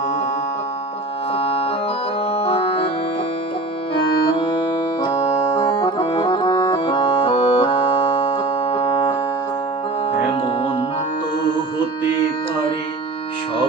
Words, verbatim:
এমন তো হতে পারে সব